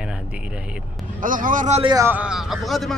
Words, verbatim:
haddii ilaahay idmo. Adoo xawaan raaliga Abdulqaadir